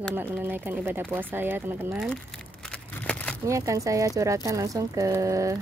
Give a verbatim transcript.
Selamat menunaikan ibadah puasa ya teman-teman. Ini akan saya curahkan langsung ke